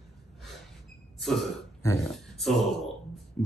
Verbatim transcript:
そうです。そうそうそう。